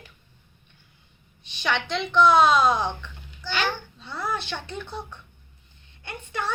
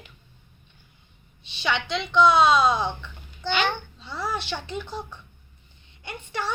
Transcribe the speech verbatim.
shuttlecock. And ah, shuttlecock. And star